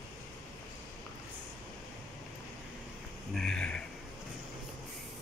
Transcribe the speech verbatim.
Nah.